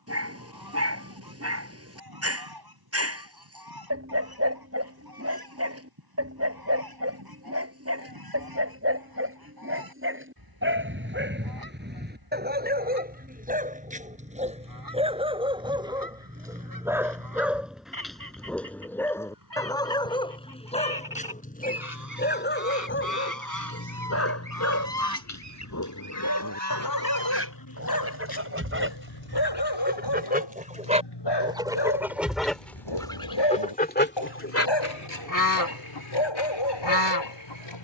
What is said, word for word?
Ah.